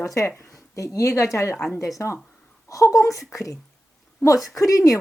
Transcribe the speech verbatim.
요새 이해가 잘 안 돼서 허공 스크린, 뭐 스크린이